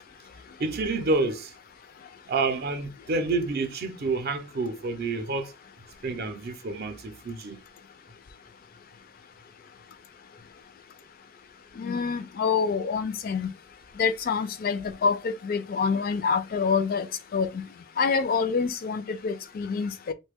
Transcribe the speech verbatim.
It really does. Um, and then maybe a trip to Hanko for the hot spring and view from Mountain Fuji. Mm, oh, onsen. That sounds like the perfect way to unwind after all the exploring. I have always wanted to experience that.